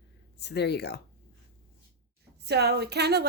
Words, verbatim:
So there you go. So it kind of